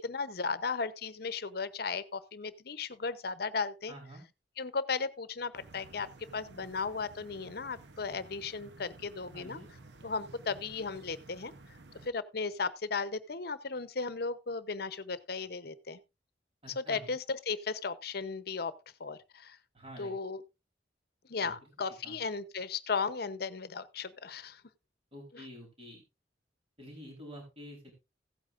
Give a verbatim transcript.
इतना ज्यादा हर चीज में शुगर, चाय कॉफी में इतनी शुगर ज्यादा डालते हैं हाँ, हाँ। कि उनको पहले पूछना पड़ता है कि आपके पास बना हुआ तो नहीं है ना, आप एडिशन करके दोगे हाँ ना, जी। तो हमको तभी हम लेते हैं। तो फिर अपने हिसाब से डाल देते हैं या फिर उनसे हम लोग बिना शुगर का ही ले लेते हैं। सो अच्छा। That is the safest option we opt for. हाँ, तो ये या ये बिल्कुल हाँ। कॉफी एंड फिर strong and then without sugar. Okay, okay. चलिए ये तो आपके चलिए